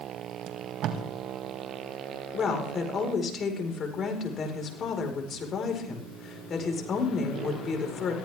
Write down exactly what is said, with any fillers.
Ralph had always taken for granted that his father would survive him, that his own name would be the first